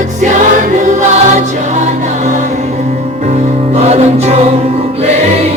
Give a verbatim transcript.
Siya nila dyan ay walang